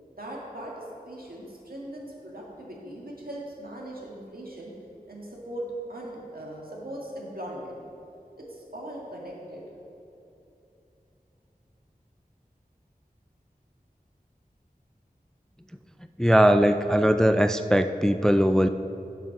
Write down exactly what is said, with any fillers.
That participation strengthens productivity, which helps manage inflation and support un- uh, supports employment. It's all connected. Yeah, like another aspect people overlook